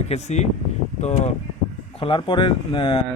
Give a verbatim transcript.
রেখেছি। তো খোলার পরে